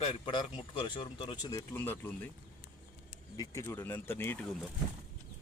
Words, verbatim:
ముట్టారు, ఇప్పటివరకు ముట్టుకోరు. షోరూమ్తో వచ్చింది ఎట్లుందో అట్లుంది. డిక్కి చూడండి ఎంత నీట్గా ఉందో.